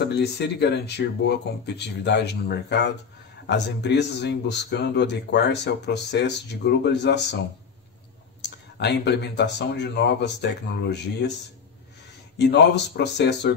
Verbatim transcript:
estabelecer e garantir boa competitividade no mercado, as empresas vêm buscando adequar-se ao processo de globalização, à implementação de novas tecnologias e novos processos